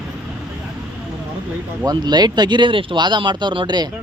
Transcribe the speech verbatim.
ಒಂದು ಲೈಟ್ ತೆಗೀರಿ ಅಂದ್ರೆ ಎಷ್ಟು ವಾದ ಮಾಡ್ತಾವ್ರು ನೋಡ್ರಿ.